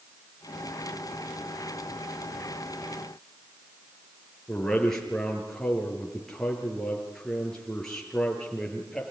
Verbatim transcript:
The reddish-brown color with the tiger-like transverse stripes made an